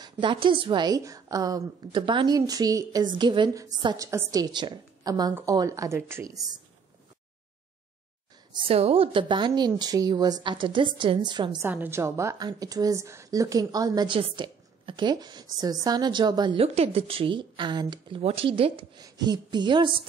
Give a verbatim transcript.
That is why um, the banyan tree is given such a stature among all other trees. So the banyan tree was at a distance from Sanajoba and it was looking all majestic. Okay, so Sanajoba looked at the tree and what he did? He pierced